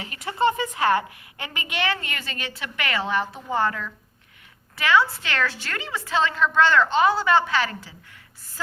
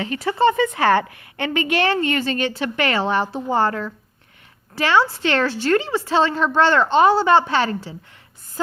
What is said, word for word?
He took off his hat and began using it to bail out the water. Downstairs, Judy was telling her brother all about Paddington.